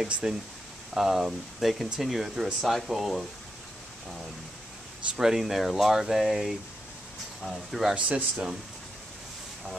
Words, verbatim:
then um, they continue through a cycle of um, spreading their larvae uh, through our system.